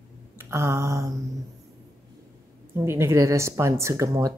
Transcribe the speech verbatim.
um, hindi nagre-respond sa gamot.